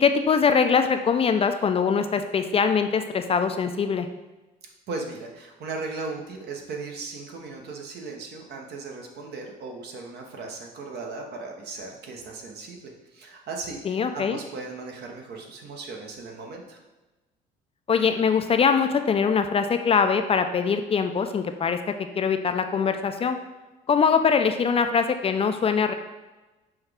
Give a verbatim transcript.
¿Qué tipos de reglas recomiendas cuando uno está especialmente estresado o sensible? Pues mira, una regla útil es pedir cinco minutos de silencio antes de responder o usar una frase acordada para avisar que estás sensible. Así, Sí, ok. ambos pueden manejar mejor sus emociones en el momento. Oye, me gustaría mucho tener una frase clave para pedir tiempo sin que parezca que quiero evitar la conversación. ¿Cómo hago para elegir una frase que no suene... a re-